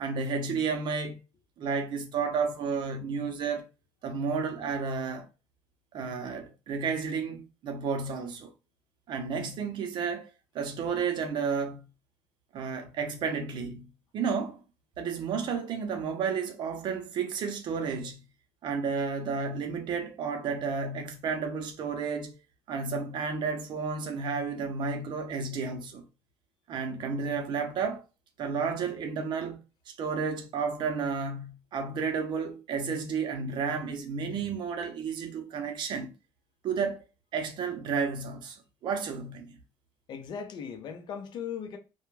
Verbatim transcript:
and H D M I like this thought of uh, user the model are uh, uh, recognizing the ports also. And next thing is uh, the storage and uh, uh, expandedly. You know, that is most of the thing the mobile is often fixed storage and uh, the limited or that uh, expandable storage, and some Android phones and have the micro S D also. And come to the laptop, the larger internal storage often uh, upgradable S S D and RAM is many model easy to connection to the external drives also. What's your opinion? Exactly. When it comes to we can